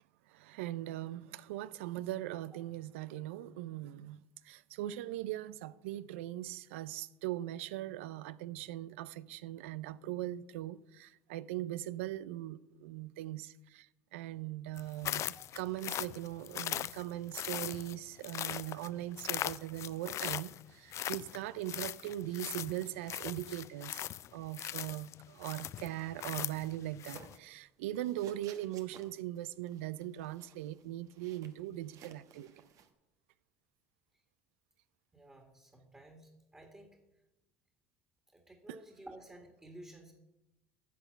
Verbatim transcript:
And um, what some other uh, thing is that you know, mm, social media subtly trains us to measure uh, attention, affection, and approval through, I think, visible mm, mm, things and um comments like you know, mm, comments, stories, and online statuses, and over time we start interpreting these signals as indicators of uh, or care or value like that, even though real emotions investment doesn't translate neatly into digital activity. Yeah, sometimes I think technology gives us an illusion